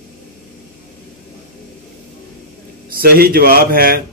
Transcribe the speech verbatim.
सही जवाब है